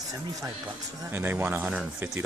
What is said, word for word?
seventy-five bucks for that? And they want one hundred fifty dollars.